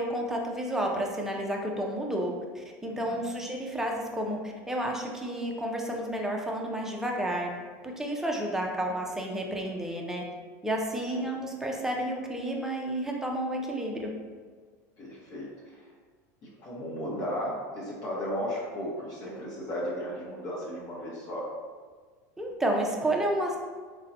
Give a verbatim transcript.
o contato visual para sinalizar que o tom mudou. Então, sugerir frases como: eu acho que conversamos melhor falando mais devagar, porque isso ajuda a acalmar sem repreender, né? E assim ambos percebem o clima e retomam o equilíbrio. Perfeito. E como mudar esse padrão aos poucos, sem precisar de grandes mudanças de uma vez só? Então, escolha um